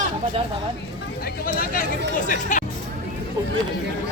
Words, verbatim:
Sabar, sabar.